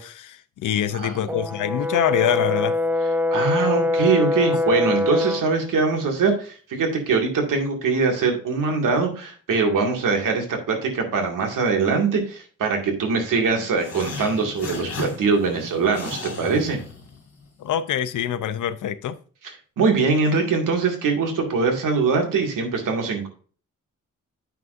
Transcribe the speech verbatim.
y ese tipo de cosas. Hay mucha variedad, la verdad. Ah, okey, okey. Bueno, entonces, ¿sabes qué vamos a hacer? Fíjate que ahorita tengo que ir a hacer un mandado, pero vamos a dejar esta plática para más adelante, para que tú me sigas, eh, contando sobre los platillos venezolanos, ¿te parece? Ok, sí, me parece perfecto. Muy bien, Enrique, entonces, qué gusto poder saludarte y siempre estamos en